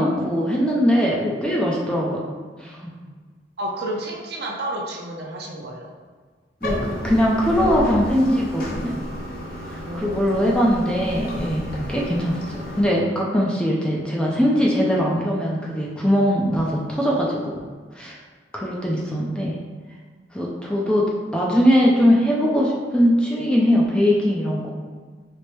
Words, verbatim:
않고 했는데 어 꽤 맛있더라고요. 네 그 그냥 크루아상 생지거든요. 그걸로 해 봤는데 예 꽤 괜찮았어요. 근데 가끔씩 이제 제가 생지 제대로 안 펴면 그게 구멍 나서 터져 가지고 그럴 땐 있었는데 그래서 저도 나중에 좀 해 보고 싶은 취미이긴 해요, 베이킹 이런 거.